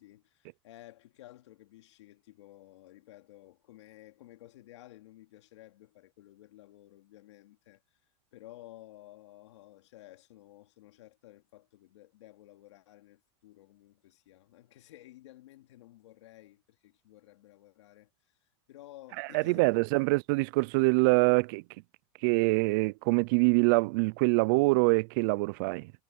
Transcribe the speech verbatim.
sì. È più che altro capisci che tipo, ripeto, come, come cosa ideale non mi piacerebbe fare quello per lavoro, ovviamente, però cioè, sono, sono certa del fatto che de- devo lavorare nel futuro comunque sia, anche se idealmente non vorrei, perché chi vorrebbe lavorare, però Eh, ripeto, è sempre questo discorso del che, che- che come ti vivi il lav- il- quel lavoro e che lavoro fai.